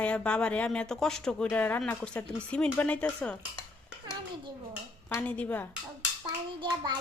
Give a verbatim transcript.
বাবারে আমি এত কষ্ট করে রান্না করছি, তুমি সিমেন্ট বানাইতেছো? পানি দিব। পানি দিবা? পানি দিয়া